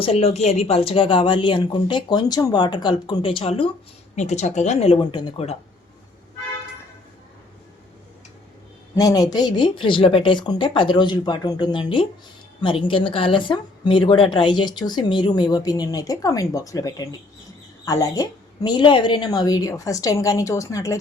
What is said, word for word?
దోశల్లోకి అది పలచగా కావాలి అనుకుంటే కొంచెం వాటర్ కలుపుకుంటే చాలు, మీకు చక్కగా నిలవ ఉంటుంది కూడా. నేనైతే ఇది ఫ్రిడ్జ్లో పెట్టేసుకుంటే పది రోజుల పాటు ఉంటుందండి. మరి ఇంకెందుకు ఆలస్యం, మీరు కూడా ట్రై చేసి చూసి మీరు మీ ఒపీనియన్ అయితే కామెంట్ బాక్స్లో పెట్టండి. అలాగే మీలో ఎవరైనా మా వీడియో ఫస్ట్ టైం కానీ చూసినట్లయితే